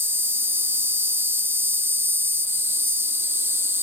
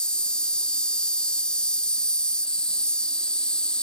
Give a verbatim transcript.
(no speech)